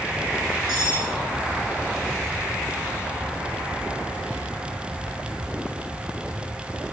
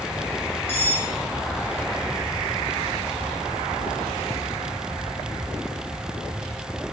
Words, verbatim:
(no speech)